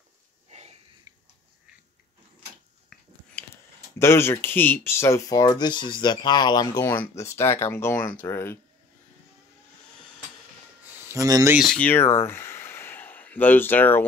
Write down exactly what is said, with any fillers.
Those are keeps so far. This is the pile I'm going, the stack I'm going through. And then these here are, those there are